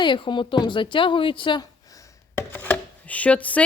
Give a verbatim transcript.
хомутом затягуються, що це